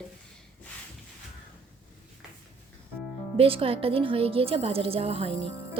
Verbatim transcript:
বেশ কয়েকটা দিন হয়ে গিয়েছে বাজারে যাওয়া হয়নি, তো